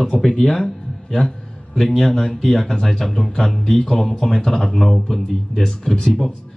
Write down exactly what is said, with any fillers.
Tokopedia ya, linknya nanti akan saya cantumkan di kolom komentar maupun di deskripsi box.